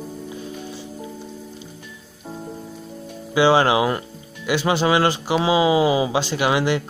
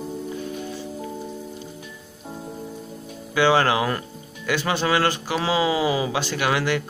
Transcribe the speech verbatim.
Pero bueno, es más o menos como básicamente